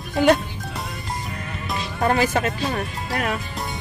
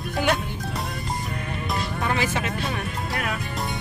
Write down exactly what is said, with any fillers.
Hello. Para may sakit na nga. Ano?